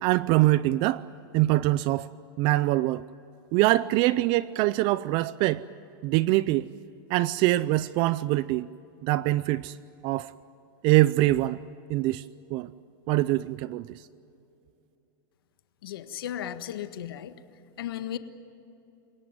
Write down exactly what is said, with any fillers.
and promoting the importance of manual work. We are creating a culture of respect, dignity, and shared responsibility that benefits of everyone in this one. What do you think about this? Yes, you're absolutely right. And when we